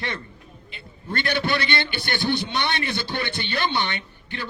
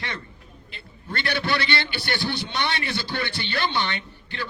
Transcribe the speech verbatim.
Harry. Read that part again. It says, whose mind is according to your mind. Get it right.